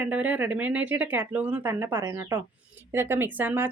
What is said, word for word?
വേണ്ടവർ readymade നൈറ്റിയുടെ catalogue എന്ന് തന്നെ പറയണം കേട്ടോ. ഇതൊക്കെ മിക്സ് ആൻഡ് മാച്ച്